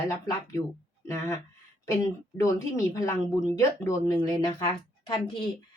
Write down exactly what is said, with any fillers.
ลับๆอยู่นะฮะเป็นดวงที่มีพลังบุญเยอะดวงหนึ่งเลยนะคะท่านที่